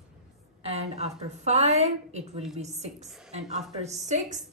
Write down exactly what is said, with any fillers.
And after five, it will be six. And after six,